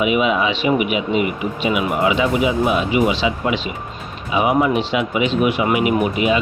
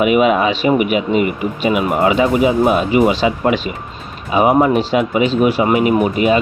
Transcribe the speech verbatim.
ફરીવાર આરસીએમ ગુજરાતની યુટ્યુબ ચેનલમાં અડધા ગુજરાતમાં હજુ વરસાદ પડશે. હવામાન નિષ્ણાત પરેશ ગોસ્વામીની મોટી આગાહી.